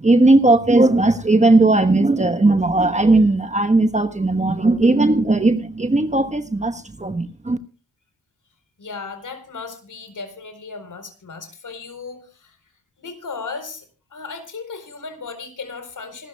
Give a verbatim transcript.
Evening coffee is must, even though I missed uh, in the mo- uh, I mean I miss out in the morning. Even uh, even evening coffee is must for me. Yeah, that must be definitely a must must for you because uh, I think a human body cannot function